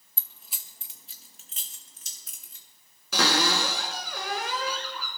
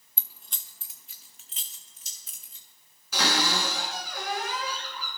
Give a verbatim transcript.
(no speech)